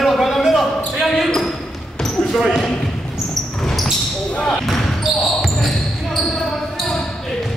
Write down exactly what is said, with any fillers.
Middle, right down middle. Stay on you. Who's right? Oh, God. Oh, okay. Get down, get down, get down. Hey.